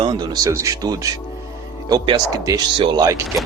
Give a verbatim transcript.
nos seus estudos, eu peço que deixe o seu like, que é